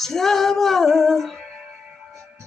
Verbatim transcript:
잡아